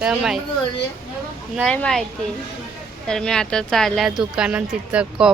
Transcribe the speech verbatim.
तर माहिती नाही माहिती. तर मी आता चालल्या दुकानात तिथं कॉफी